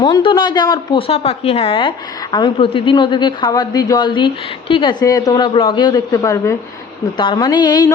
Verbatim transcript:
মন তো নয় যে আমার পোষা পাখি, হ্যাঁ আমি প্রতিদিন ওদেরকে খাবার দিই, জল দিই, ঠিক আছে, তোমরা ব্লগেও দেখতে পারবে, তার মানে এই